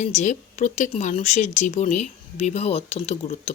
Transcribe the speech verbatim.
যে প্রত্যেক মানুষের জীবনে বিবাহ অত্যন্ত গুরুত্বপূর্ণ।